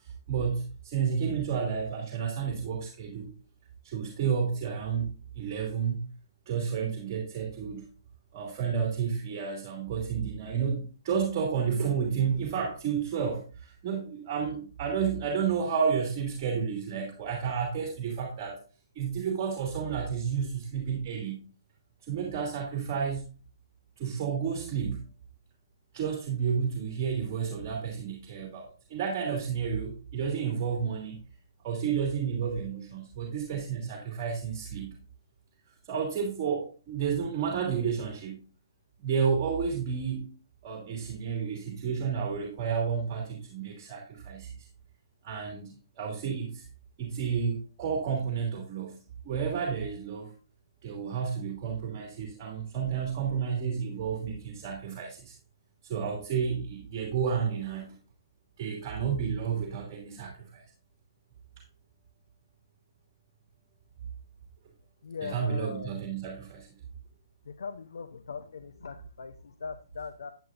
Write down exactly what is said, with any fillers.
But since he came into her life and she understand his work schedule, she will stay up till around eleven just for him to get settled, uh, find out if he has um, gotten dinner, you know, just talk on the phone with him. In fact, till twelve. No, um, I don't, I don't know how your sleep schedule is like, but I can attest to the fact that it's difficult for someone that is used to sleeping early to make that sacrifice to forego sleep just to be able to hear the voice of that person they care about. In that kind of scenario, it doesn't involve money. I would say it doesn't involve emotions, but this person is sacrificing sleep. So I would say for there's no, no matter the relationship, there will always be um, a scenario, a situation that will require one party to make sacrifices, and I would say it's it's a core component of love. Wherever there is love, there will have to be compromises, and sometimes compromises involve making sacrifices. So I would say they go hand in hand. They cannot be love without any sacrifice. They Yeah, can't be love without um, any sacrifices. they can't be loved without any sacrifices. That that that